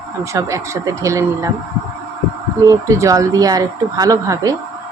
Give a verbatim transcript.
আমি সব একসাথে ঢেলে নিলাম, নিয়ে একটু জল দিয়ে আর একটু ভালোভাবে